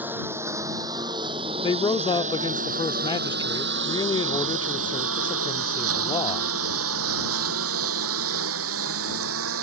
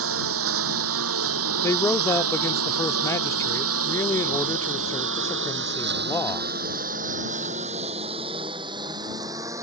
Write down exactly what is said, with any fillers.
They rose up against the first magistrate merely in order to assert the supremacy of the law.